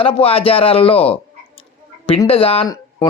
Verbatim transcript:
అదనపు ఆచారాలలో పిండదాన్